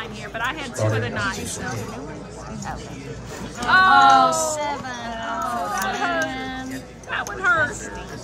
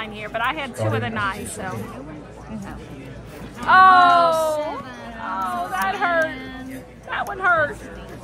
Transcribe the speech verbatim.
Here, but I had two of the nine, so. Oh, seven. That one hurts. That one hurts.